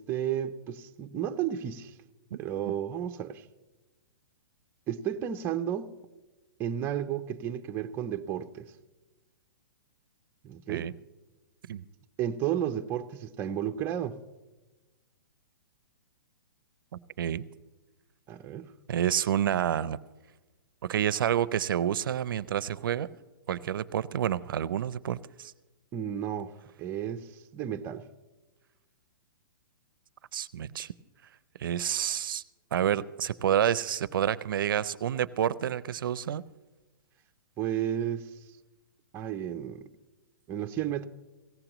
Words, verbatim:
Este, pues no tan difícil, pero vamos a ver. Estoy pensando en algo que tiene que ver con deportes. ¿Ok? Sí. En todos los deportes está involucrado. Ok. A ver. Es una... Ok, es algo que se usa mientras se juega. Cualquier deporte. Bueno, algunos deportes. No, es de metal. Ah, su mecha. Es... A ver, ¿se podrá, dec- se podrá que me digas un deporte en el que se usa? Pues, ay, en, en los cien metros.